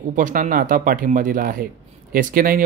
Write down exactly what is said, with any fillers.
उपोषणांना आता पाठिंबा दिला आहे. S K nine